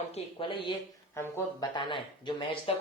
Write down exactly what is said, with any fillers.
की इक्वल है ये हमको बताना है, जो महज तक